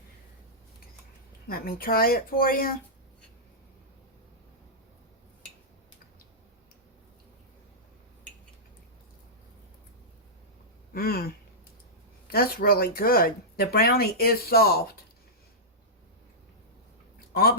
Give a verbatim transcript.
Let me try it for you. Mmm. That's really good. The brownie is soft. All